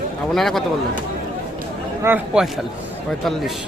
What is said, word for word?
আপনারা কত বললেন? পঁয়তাল্লিশ পঁয়তাল্লিশ